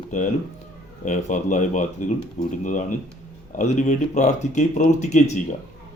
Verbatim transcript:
എന്തായാലും ഫർളായ ബാധ്യതകൾ വിടുന്നതാണ്. അതിനുവേണ്ടി പ്രാർത്ഥിക്കുകയും പ്രവർത്തിക്കുകയും ചെയ്യുക.